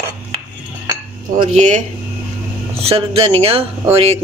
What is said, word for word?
और ये सब्ज़ धनिया और एक